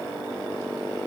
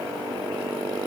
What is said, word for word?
(no speech)